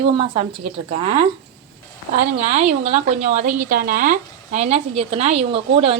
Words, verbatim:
இதுவுமாக சமைச்சிக்கிட்டு இருக்கேன் பாருங்கள். இவங்கெல்லாம் கொஞ்சம் வதங்கிட்டானே நான் என்ன செஞ்சுருக்கேன்னா இவங்க கூட வந்து